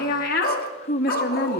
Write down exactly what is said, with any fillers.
May I ask who Mister Menu